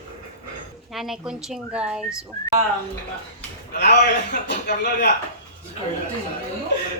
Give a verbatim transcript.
Nanay kunching guys. Ang kalaway lang ang karlo niya.